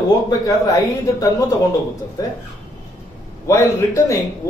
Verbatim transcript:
ಹೋಗ್ಬೇಕಾದ್ರೆ ಐದು ton ತಗೊಂಡೋಗುತ್ತಂತೆ. While returning